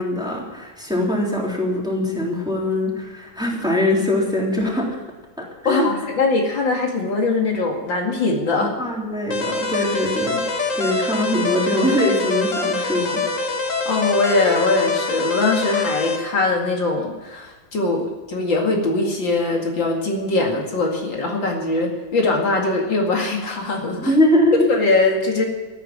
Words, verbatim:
的玄幻小说《舞动乾坤》凡人修仙传哇塞，那你看的还挺多，就是那种男频的啊类的，对对对对，看了很多这种类型的小说。哦，我也我也是，我当时还看了那种，就就也会读一些就比较经典的作品，然后感觉越长大就越不爱看了，就特别就就。